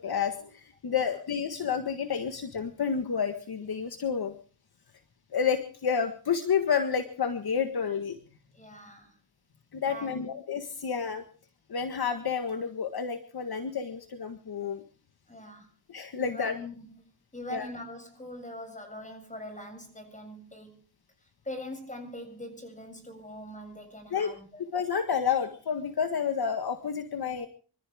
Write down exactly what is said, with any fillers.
class. The they used to lock the gate. I used to jump and go. I feel they used to like uh, push me from like from gate only. Yeah. That And memory is yeah. When half day I want to go, uh, like for lunch I used to come home yeah, like that. even even in Yeah, our school there was allowing for a lunch. They can take parents can take their children to home and they can like have. it was not allowed for because I was uh, opposite to my